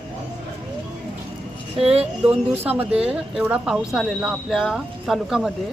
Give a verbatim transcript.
हे दोन दिवसामध्ये एवढा पाऊस आलेला आपल्या तालुक्यामध्ये